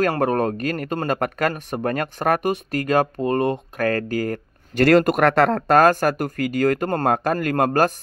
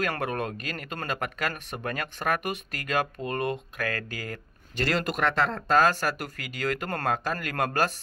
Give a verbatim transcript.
yang baru login itu mendapatkan sebanyak seratus tiga puluh kredit. Jadi untuk rata-rata satu video itu memakan lima belas